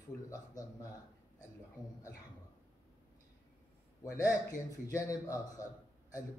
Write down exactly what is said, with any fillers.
الفول الأخضر مع اللحوم الحمراء. ولكن في جانب آخر